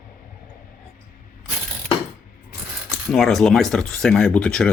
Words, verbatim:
Ну а резломайстер все має бути через